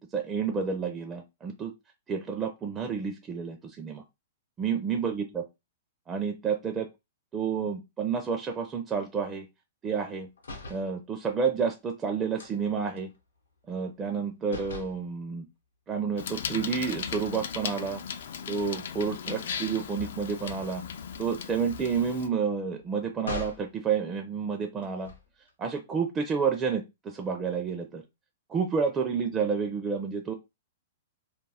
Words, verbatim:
त्याचा एंड बदलला गेला आणि तो थिएटरला पुन्हा रिलीज केलेला आहे तो सिनेमा. मी मी बघितला आणि त्यातल्या त्यात तो पन्नास वर्षापासून चालतो आहे, ते आहे. अ, तो सगळ्यात जास्त चाललेला सिनेमा आहे. अ, त्यानंतर अ, काय म्हणूयात तो थ्री डी स्वरूपात पण आला. तो फोर ट्रॅक स्टिरिओफोनिकमध्ये पण आला. तो सत्तर एम-एम अ, मध्ये पण आला, पंचेचाळीस एम-एममध्ये पण आला. असे खूप त्याचे व्हर्जन आहेत तसं बघायला गेलं तर. खूप वेळा तो रिलीज झाला वेगवेगळ्या म्हणजे तो